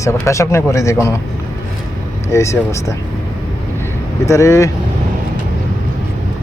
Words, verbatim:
আবার পেশাব নেই করে যে কোনো এই অবস্থা ভিতরে